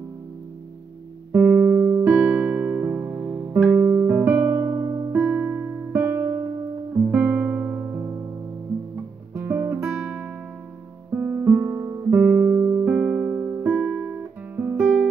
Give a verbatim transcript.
(no speech)